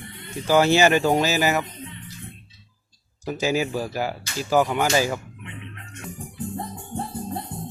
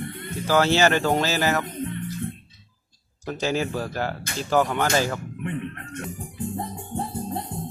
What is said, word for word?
ติดต่อเฮียโดยตรงเลยนะครับสนใจเน็ตเบิร์กก็ติดต่อเข้ามาได้ครับ